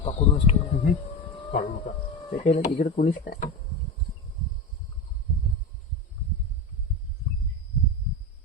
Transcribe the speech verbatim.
पकडूनच ठेव, काढू नका. त्याच्याला इकडे कोणीच नाही.